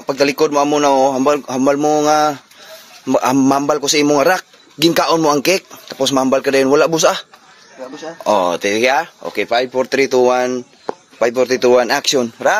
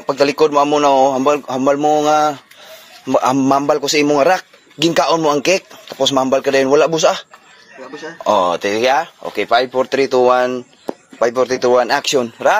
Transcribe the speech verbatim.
Pagtalikod mo amo na oh, hambal, hambal mo nga, mambal ko sa imong rak. Ginkaon mo ang cake, tapos mambal ka din. Wala busa. Wala busa. Oh, tingnan ya. Okay, five, four, three, two, one. five, four, three, two, one, action. Rak!